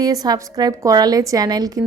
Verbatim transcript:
দিয়ে সাবস্ক্রাইব করালে চ্যানেল কিন্তু